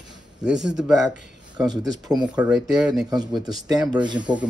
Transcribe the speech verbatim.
This is the back. Comes with this promo card right there, and it comes with the stamp version Pokemon